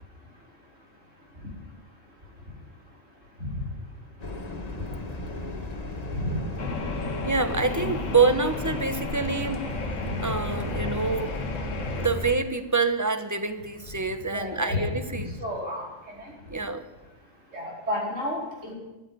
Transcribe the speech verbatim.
Yeah, I think burnouts are basically, uh, you know, the way people are living these days, and Right, I right. really feel, So, uh, can I? yeah, Yeah, burnout.